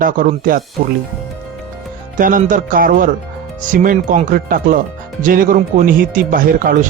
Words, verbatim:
करून ती आत पुरली. त्यानंतर कारवर सिमेंट कॉन्क्रीट टाकलं जेणेकरून कोणीही ती बाहेर काढू